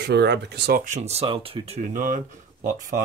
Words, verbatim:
For Abacus Auctions, sale two two nine, lot five.